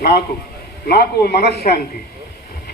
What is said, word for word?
నాకు నాకు మనశ్శాంతి.